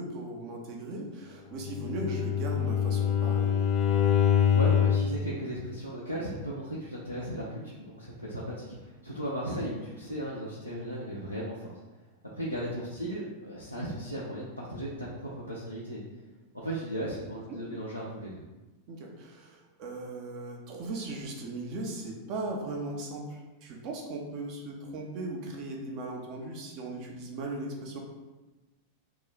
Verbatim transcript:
pour m'intégrer, ou est-ce qu'il vaut mieux que je garde ma façon de parler? Ouais, bah, utiliser quelques expressions locales, ça peut montrer que tu t'intéresses à leur culture, donc ça peut être sympathique. Surtout à Marseille, où tu le sais, hein, l'identité régionale elle est vraiment forte. Après, garder ton style, bah, ça reste aussi un moyen de partager ta propre personnalité. En fait, l'idéal, c'est de de mélanger un peu les deux. Ok. Euh, trouver ce juste milieu, c'est pas vraiment simple. Tu penses qu'on peut se tromper ou créer des malentendus si on utilise mal une expression?